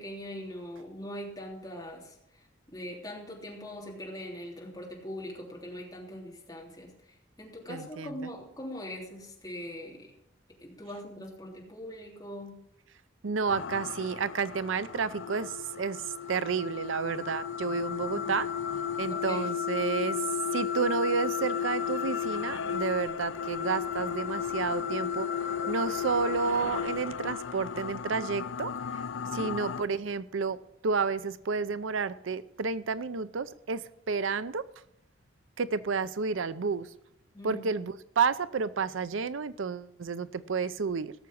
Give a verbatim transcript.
pequeña y no, no hay tantas, de tanto tiempo se pierde en el transporte público porque no hay tantas distancias. En tu caso, Entiendo. ¿cómo, cómo es? Este, ¿tú vas en transporte público? No, acá sí, acá el tema del tráfico es, es terrible, la verdad. Yo vivo en Bogotá, Ok, entonces si tú no vives cerca de tu oficina, de verdad que gastas demasiado tiempo, no solo en el transporte, en el trayecto, sino, por ejemplo, tú a veces puedes demorarte treinta minutos esperando que te puedas subir al bus, porque el mm, bus pasa, pero pasa lleno, entonces no te puedes subir.